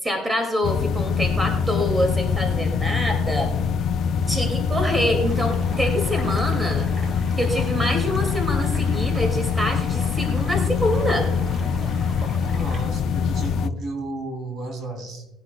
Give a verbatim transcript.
Se atrasou, ficou um tempo à toa, sem fazer nada, tinha que correr. Então, teve semana que eu tive mais de uma semana seguida de estágio de segunda a segunda. Nossa, porque tinha que cumprir as horas.